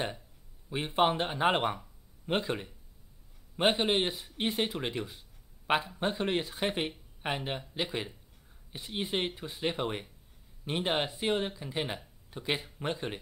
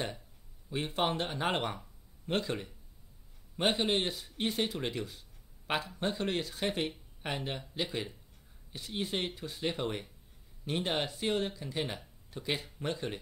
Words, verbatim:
we found another one, mercury. Mercury is easy to reduce, but mercury is heavy and liquid. It's easy to slip away. Need a sealed container to get mercury.